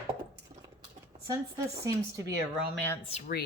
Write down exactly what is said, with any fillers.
Since this seems to be a romance read,